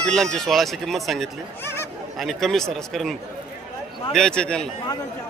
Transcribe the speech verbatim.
पिल्लांची सोळाशे किंमत सांगितली आणि कमी सरस करून द्यायचे त्यांना.